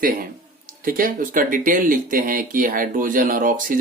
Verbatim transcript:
हैं, ठीक है। उसका डिटेल लिखते हैं कि हाइड्रोजन और ऑक्सीजन